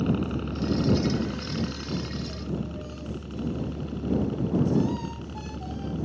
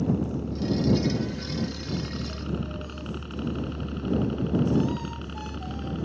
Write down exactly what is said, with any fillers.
(no speech)